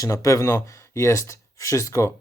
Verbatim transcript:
czy na pewno jest wszystko